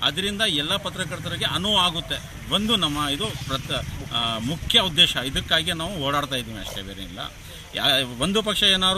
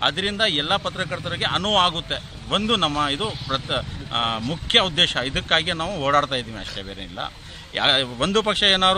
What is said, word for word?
ಅದರಿಂದ ಎಲ್ಲ ಪತ್ರಕರ್ತರಿಗೆ ಅನುವು ಆಗುತ್ತೆ ಒಂದು ನಮ್ಮ ಇದು ಪ್ರತ ಮುಖ್ಯ ಉದ್ದೇಶ. ಇದಕ್ಕಾಗಿ ನಾವು ಓಡಾಡ್ತಾ ಇದ್ದೀವಿ ಅಷ್ಟೇ, ಬೇರೆ ಇಲ್ಲ. ಒಂದು ಪಕ್ಷ ಏನಾದ್ರು